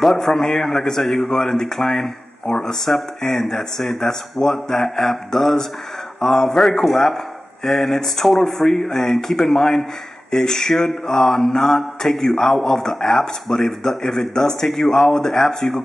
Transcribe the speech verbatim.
But from here, like I said, you can go ahead and decline or accept, and that's it. That's what that app does. Uh, very cool app, and it's total free. And keep in mind, it should uh, not take you out of the apps, but if the, if it does take you out of the apps, you can